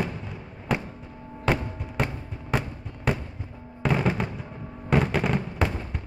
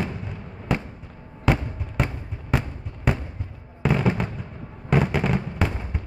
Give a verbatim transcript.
(no speech)